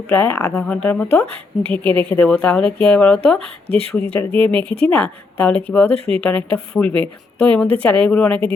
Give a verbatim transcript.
প্রায় আধা ঘন্টার মতো ঢেকে রেখে দেবো। তাহলে কী হবে বলো তো, যে সুজিটা দিয়ে মেখেছি না, তাহলে কী বলো তো সুজিটা অনেকটা ফুলবে। তো এর মধ্যে চালের গুঁড়ো অনেকে